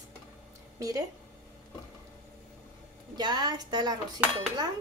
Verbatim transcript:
Mire, ya está el arrocito blanco.